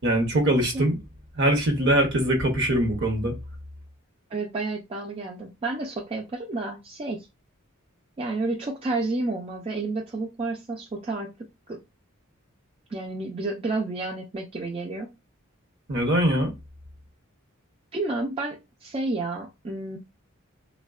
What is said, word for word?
Yani çok alıştım. Her şekilde herkesle kapışırım bu konuda. Evet, bayağı iddialı geldi. Ben de sote yaparım da şey, yani öyle çok tercihim olmaz. Ya elimde tavuk varsa sote artık, yani biraz, biraz ziyan etmek gibi geliyor. Neden ya? Bilmem, ben şey ya, hmm,